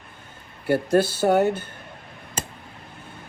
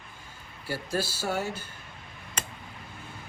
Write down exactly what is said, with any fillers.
get this side